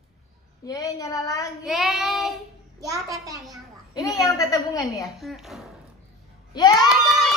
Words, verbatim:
Yeay, nyala lagi. Yeay. Ya, teteh nyala. Ini yang teteh bunga nih ya? Hmm. Yeay.